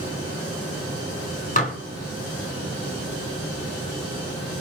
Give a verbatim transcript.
(no speech)